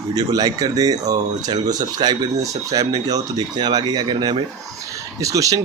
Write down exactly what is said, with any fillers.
Video को like कर दें और चैनल को सब्सक्राइब कर दें। सब्सक्राइब नहीं किया हो तो देखते हैं अब आगे क्या करना है हमें। इस क्वेश्चन